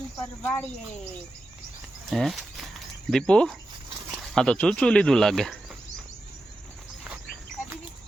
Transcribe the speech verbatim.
પર વાડીએ હે દીપુ આ તો ચૂચું લીધું લાગે